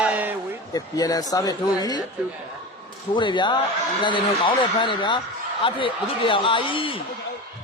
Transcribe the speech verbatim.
Et puis elle a savé tout, oui. Tout est bien. Il a des noms, on est fan, et bien. Après, vous dites, aïe.